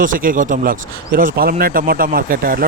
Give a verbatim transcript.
CK Gautam lakhs ఈరోజు పాలెంనే టమాటా market యార్డ్లో